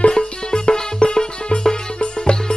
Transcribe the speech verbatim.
(no speech)